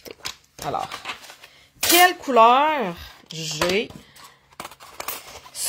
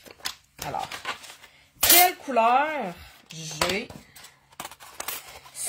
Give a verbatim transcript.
Alors, quelle couleur j'ai?